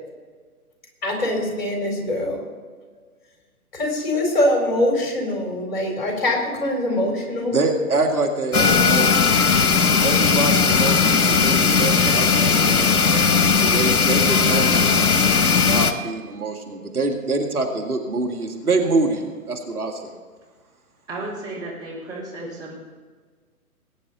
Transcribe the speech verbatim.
I couldn't stand this girl. Because she was so emotional. Like, are Capricorns emotional? They act like they are. Not being emotional. But they, they the type that look moody. As, they moody. That's what I say. I would say that they process some